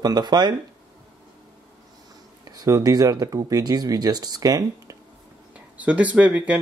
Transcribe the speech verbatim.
Open the file. So these are the two pages we just scanned. So this way we can